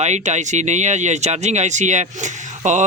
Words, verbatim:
Light IC नहीं है, ये चार्जिंग आईसी है। और